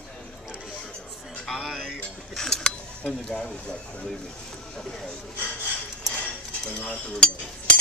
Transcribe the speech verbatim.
Hi. And the guy was like, believe me, they're not the remote.